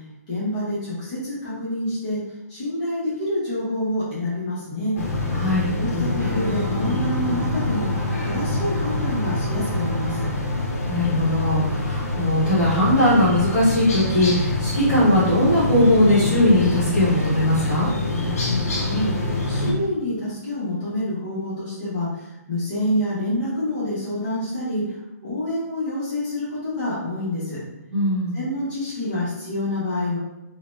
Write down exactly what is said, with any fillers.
現場で直接確認して信頼できる情報を選びますね。はい。こうした工夫で混乱の中でも正しい判断がしやすくなります。なるほど。あのただ判断が難しいとき、指揮官はどんな方法で周囲に助けを求めますか？はい。周囲に助けを求める方法としては、無線や連絡網で相談したり、応援を要請することが多いんです。うん。専門知識が必要な場合は、